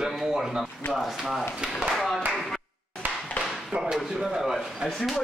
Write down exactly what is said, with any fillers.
Вже можна. Да, знаю. А сегодня